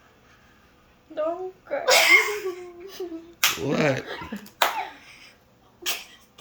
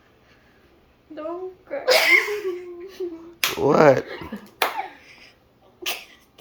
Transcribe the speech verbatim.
Don't cry. What?